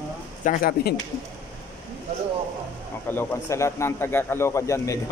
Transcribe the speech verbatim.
Saan ka sa atin? Caloocan. Ang Caloocan. Sa lahat ng taga Caloocan dyan, medyo